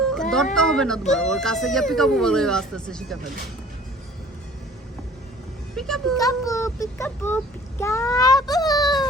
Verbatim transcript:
ধরতে হবে না তোমার, ওর কাছে গিয়ে পিকাপু বলে আস্তে আস্তে শিখে ফেলে। পিকাপু পিকাপু পিকাপু পিকাপু